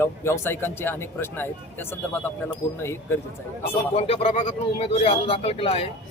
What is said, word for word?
व्यावसायिकांचे अनेक प्रश्न आहेत, त्या संदर्भात आपल्याला बोलणं हे गरजेचं आहे. आपण कोणत्या प्रभागातून उमेदवारी अर्ज दाखल केला आहे?